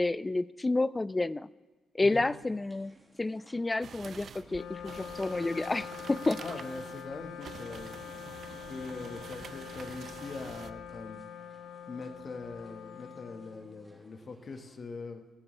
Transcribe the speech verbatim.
Et les petits mots reviennent et là, c'est mon c'est mon signal pour me dire: «OK, il faut que je retourne au yoga». Ah mais c'est quand même cool que que le fait que tu as réussi à comme mettre, heu, mettre le le le focus sur